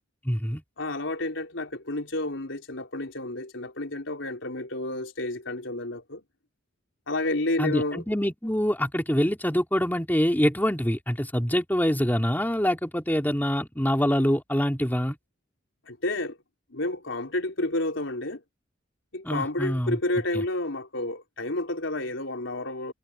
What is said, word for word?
హుహు. ఆ అలవాటేంటంటే నాకెప్పటినుంచో ఉంది. చిన్నప్పటి నుంచే ఉంది. చిన్నప్పటి నుంచి అంటే ఒక ఇంటర్మీడియేట్ స్టేజ్ కాడ నుంచి ఉందండి నాకు. అలాగెళ్ళి అదే. నేను అంటే మీకు అక్కడికి వెళ్లి చదువుకోవడం అంటే ఎటువంటివి? అంటే సబ్జెక్ట్ వైస్‌గానా? లేకపోతే ఏదన్నా నవలలు అలాంటివా? అంటే మేము కాంపిటేటివ్‌కి ప్రిపేర్ అవుతామండి. ఈ ఆహా! కాంపిటేటివ్‌కి ప్రిపేర్ అయ్యే ఓకే. టైంలో మాకు టైమ్ ఉంటది కదా! ఏదో ఒక అవరు